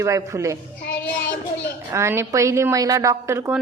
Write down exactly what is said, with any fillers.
सावित्रीबाई फुले. आणि पहिली महिला डॉक्टर कोण?